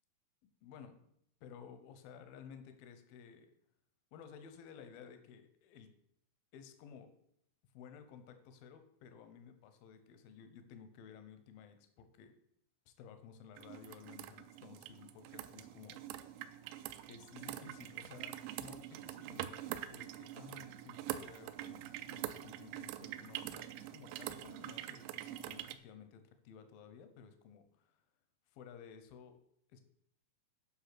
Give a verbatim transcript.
Bueno, pero, o sea, ¿realmente crees que... Bueno, o sea, yo soy de la idea de que el... es como bueno el contacto cero, pero a mí me pasó de que, o sea, yo, yo tengo que ver a mi última ex porque pues, trabajamos en la radio, al menos estamos en un podcast, y es como... Es difícil, o sea, no tienes como que de que, ah, sí, voy a ver con con con tu novia, como tal, no que es efectivamente atractiva todavía, pero es como fuera de eso, es